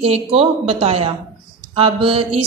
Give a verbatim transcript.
एक को बताया। अब इस